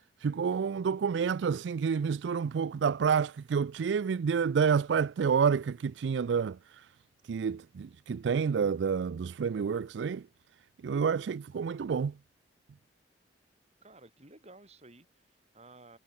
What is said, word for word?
Ficou um documento assim que mistura um pouco da prática que eu tive, de, das partes teóricas que tinha da, que, que tem da, da- dos frameworks aí. Eu, eu achei que ficou muito bom. Cara, que legal isso aí.